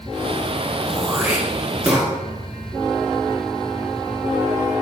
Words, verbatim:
(no speech)